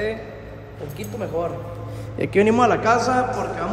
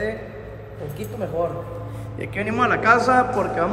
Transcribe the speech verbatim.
un poquito mejor. Y aquí venimos a la casa porque vamos